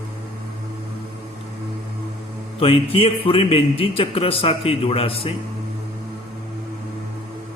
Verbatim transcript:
તો અહીંથી એક ફ્લોરીન બેન્ઝીન ચક્ર સાથે જોડાશે